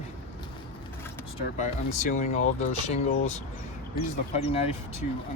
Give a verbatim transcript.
Start by unsealing all of those shingles. We use the putty knife to